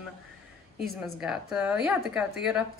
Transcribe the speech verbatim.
izmazgāt. Jā, tā kā tie ir ap